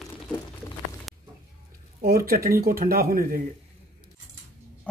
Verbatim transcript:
और चटनी को ठंडा होने देंगे।